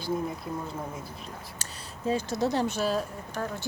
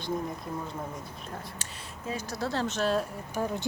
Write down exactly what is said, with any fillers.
jakie można mieć w życiu. Ja jeszcze dodam, że ta rodzina